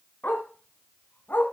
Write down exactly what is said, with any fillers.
(no speech)